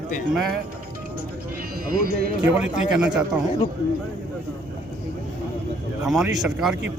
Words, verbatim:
मैं केवल इतना कहना चाहता हूँ, हमारी सरकार की